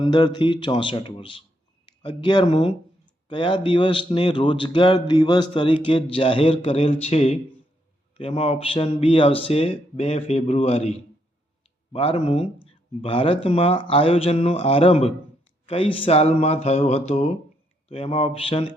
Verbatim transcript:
પંદરથી ચોસઠ વર્ષ. અગિયારમું, કયા દિવસને રોજગાર દિવસ તરીકે જાહેર કરેલ છે? તેમાં ઓપ્શન બી આવશે બે ફેબ્રુઆરી. બારમું, ભારતમાં આયોજનનો આરંભ કઈ સાલમાં થયો હતો? તો એમાં ઓપ્શન